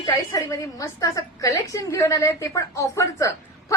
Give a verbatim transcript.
चाळीस साडीमध्ये मस्त असं कलेक्शन घेऊन आलंय, ते पण ऑफरचं.